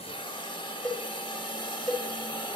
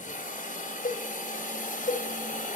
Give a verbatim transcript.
(no speech)